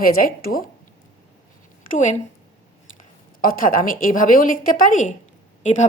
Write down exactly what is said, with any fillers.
হয়ে যায় two two N. অর্থাৎ আমি এভাবেও লিখতে পারি, এভাবে